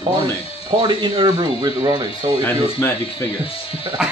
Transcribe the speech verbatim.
Ronnie. Party in Örebro with Ronnie. So if and his magic fingers.